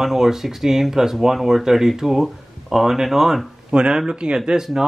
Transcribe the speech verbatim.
one over sixteen plus one over thirty-two, on and on. When I'm looking at this now,